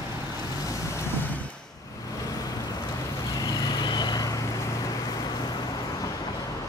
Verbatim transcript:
(no speech)